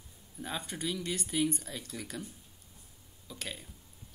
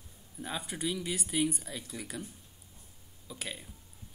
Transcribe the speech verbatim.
And after doing these things, I click on OK.